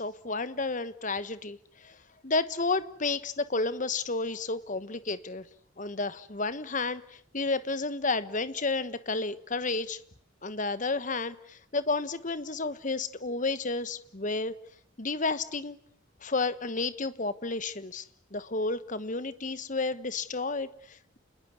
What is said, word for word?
of wonder and tragedy. That's what makes the Columbus story so complicated. On the one hand, he represents the adventure and the colla- courage. On the other hand, the consequences of his voyages were devastating for native populations. The whole communities were destroyed,